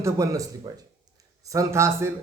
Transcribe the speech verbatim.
पण नसली पाहिजे. संथ असेल